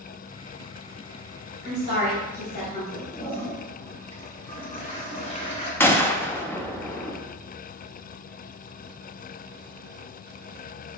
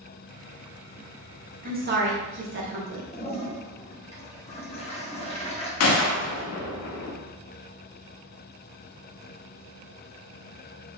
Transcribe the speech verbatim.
I'm sorry, you said something.